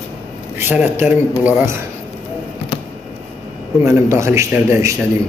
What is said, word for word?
Sənədlərim olaraq bu mənim daxili işlərdə işlədiyim